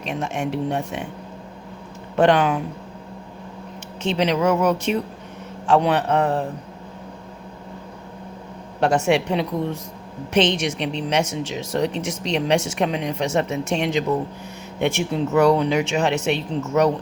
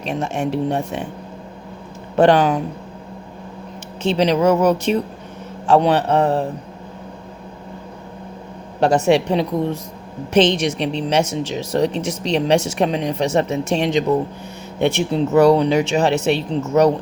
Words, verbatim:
and, and do nothing. But um, keeping it real, real cute. I want, uh, like I said, Pentacles pages can be messengers. So it can just be a message coming in for something tangible that you can grow and nurture. How they say you can grow